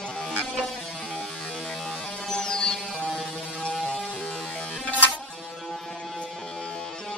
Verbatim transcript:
(no speech)